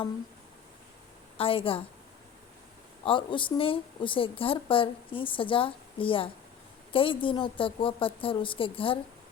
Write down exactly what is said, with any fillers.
आएगा। और उसने उसे घर पर ही सजा लिया। कई दिनों तक वह पत्थर उसके घर